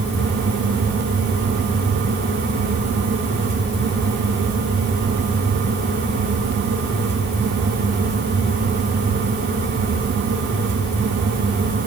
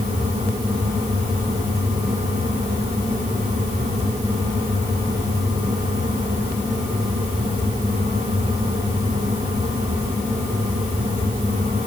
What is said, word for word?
(no speech)